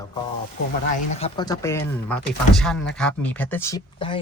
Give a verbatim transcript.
แล้วก็พวงมาลัยนะครับก็จะเป็นมัลติฟังก์ชันนะครับมีแพทเทิร์นชิปได้